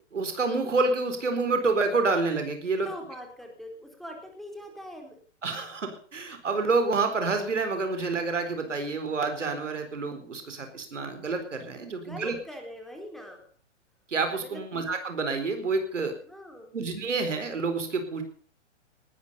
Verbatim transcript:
उसका मुँह खोल के उसके मुँह में टोबैको डालने लगे कि ये क्या लोग बात करते हो? उसको अटक नहीं जाता है? अब लोग वहाँ पर हँस भी रहे हैं मगर मुझे लग रहा है कि बताइए वो आज जानवर है तो लोग उसके साथ इतना गलत कर रहे हैं जो कि गलत गलत कर रहे हैं, वही ना। कि आप उसको मतलब मज़ाक मत बनाइए, वो एक हाँ। पूजनीय है, लोग उसके पूज